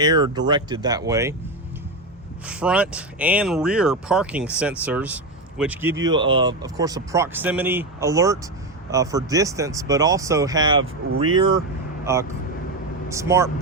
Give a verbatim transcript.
air directed that way. Front and rear parking sensors, which give you, a, of course, a proximity alert uh, for distance, but also have rear uh, smart